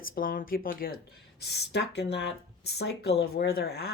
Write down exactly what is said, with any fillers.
It's blown. People get stuck in that cycle of where they're at.